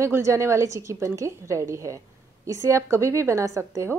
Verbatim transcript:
घुल जाने वाली चिक्की बन के रेडी है। इसे आप कभी भी बना सकते हो।